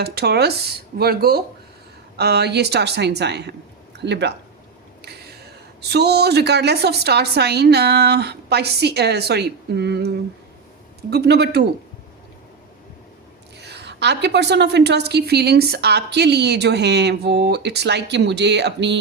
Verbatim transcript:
Taurus, वर्गो, ये star signs आए हैं, Libra. So regardless of star sign, Pisces sorry group number two, आपके person of interest की feelings आपके लिए जो हैं वो इट्स लाइक like कि मुझे अपनी